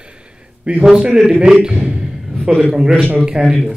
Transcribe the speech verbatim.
We hosted a debate for the congressional candidates.